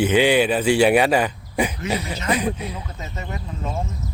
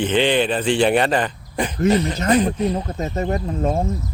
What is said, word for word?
เฮ้นะสิอย่างนั้นนะเฮ้ยไม่ใช่ที่นกกระแตไต้แวดมันร้อง